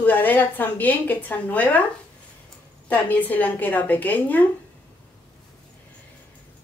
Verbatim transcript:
sudaderas también, que están nuevas, también se le han quedado pequeñas.